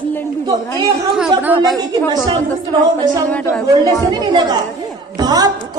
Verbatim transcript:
तो ये हम जब बोलेंगे कि नशा मुक्त रहो, नशा मुक्त बोलने से नहीं मिलेगा। बात